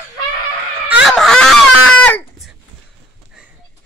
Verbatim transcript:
I'm hurt!